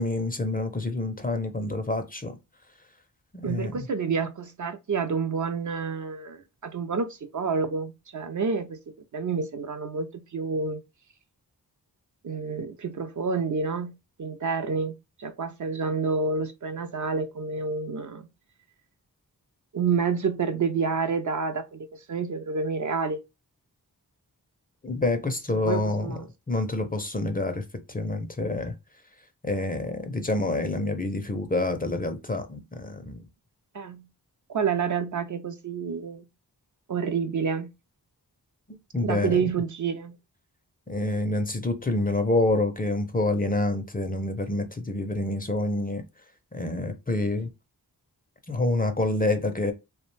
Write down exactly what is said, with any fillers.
mi, mi sembrano così lontani quando lo faccio. E per Eh, questo devi accostarti ad un buon, eh, ad un buono psicologo. Cioè, a me questi problemi mi sembrano molto più, mm, più profondi, no? Più interni. Cioè, qua stai usando lo spray nasale come un, un mezzo per deviare da, da quelli che sono i tuoi problemi reali. Beh, Se vuoi possiamo... questo non te lo posso negare, effettivamente, eh, diciamo, è la mia via di fuga dalla realtà. Ehm, Eh, qual è la realtà che è così orribile, da cui devi beh, fuggire? eh, innanzitutto il mio lavoro, che è un po' alienante, non mi permette di vivere i miei sogni. Eh, poi ho una collega che